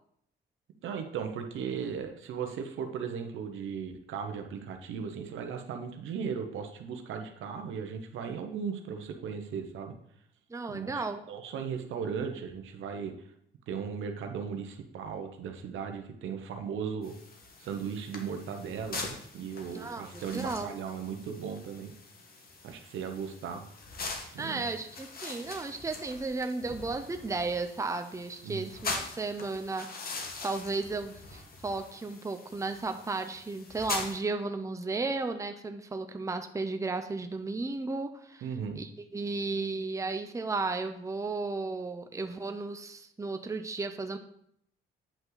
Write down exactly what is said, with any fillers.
Não, então, porque se você for, por exemplo, de carro de aplicativo, assim, você vai gastar muito dinheiro. Eu posso te buscar de carro e a gente vai em alguns pra você conhecer, sabe? Ah, Não, legal. não só em restaurante, a gente vai ter um mercadão municipal aqui da cidade que tem o famoso sanduíche de mortadela e o Ah, pastel de legal. bacalhau é muito bom também. Acho que você ia gostar. Ah, é, acho que sim. Não, acho que assim, você já me deu boas ideias, sabe? Acho que esse final de semana talvez eu foque um pouco nessa parte, sei lá, um dia eu vou no museu, né? Que você me falou que o MASP é de graça de domingo. Uhum. E, e aí, sei lá, eu vou, eu vou nos, no outro dia fazer